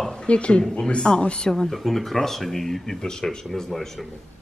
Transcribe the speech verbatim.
Які? Вони, а, ось вони. Так вони крашені і, і дешевше, не знаю чому.